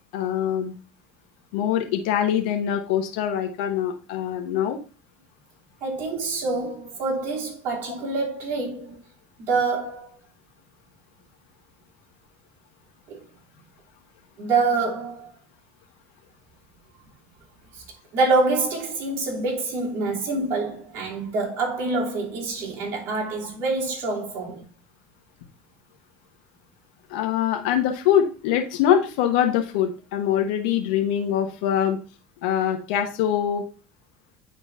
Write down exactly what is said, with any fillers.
Um, More Italy than uh, Costa Rica now. Uh, now. I think so. For this particular trip, the the the logistics seems a bit sim- uh, simple, and the appeal of a history and art is very strong for me. Uh, and the food, let's not forget the food. I'm already dreaming of um uh, queso